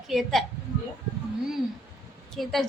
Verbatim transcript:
Kita. Hmm. Kita